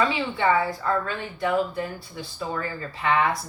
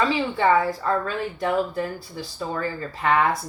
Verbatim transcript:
Some of you guys are really delved into the story of your past